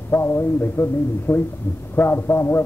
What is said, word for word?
following. They couldn't even sleep. The crowd of farmer